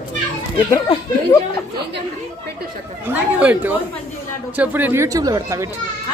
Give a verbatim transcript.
చెప్పు నేను యూట్యూబ్లో పెడతా పెట్టు.